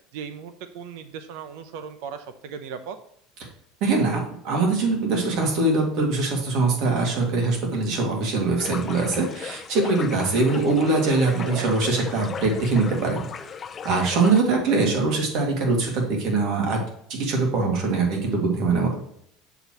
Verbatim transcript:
যে এই মুহূর্তে কোন নির্দেশনা অনুসরণ করা সবথেকে নিরাপদ? দেখেন আ আমাদের জন্য কিন্তু আসলে স্বাস্থ্য অধিদপ্তর, বিশ্ব স্বাস্থ্য সংস্থা আর সরকারি হাসপাতালের যেসব অফিসিয়াল ওয়েবসাইট গুলো আছে, সেগুলো কিন্তু আছে এবং ওগুলা চাইলে আপনারা সর্বশেষ একটা আপডেট দেখে নিতে পারেন। আর সন্দেহ থাকলে সর্বশেষ তারিখ আর উৎসটা দেখে নেওয়া আর চিকিৎসকের পরামর্শ নেওয়াটাই কিন্তু বুদ্ধিমানের মতো।